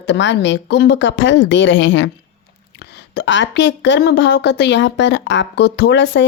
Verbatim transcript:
वर्तमान में कुंभ का फल दे रहे हैं। तो आपके कर्म भाव का तो यहाँ पर आपको थोड़ा सा